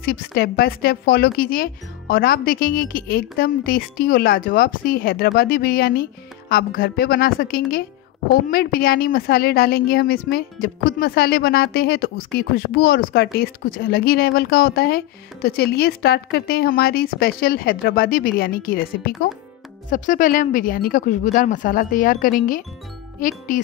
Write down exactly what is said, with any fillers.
सिर्फ step by step follow कीजिए और आप देखेंगे कि एकदम टेस्टी और लाजवाब सी हैदराबादी बिरयानी आप घर पे बना सकेंगे। होममेड बिरयानी मसाले डालेंगे हम इसमें। जब खुद मसाले बनाते हैं तो उसकी खुशबू और उसका टेस्ट कुछ अलग ही लेवल का होता है। तो चलिए स्टार्ट करते हैं हमारी स्पेशल हैदराबादी बिरयानी की रेसिपी को। सबसे पहले हम बिरयानी का खुशबूदार मसाला तैयार करेंगे। एक टी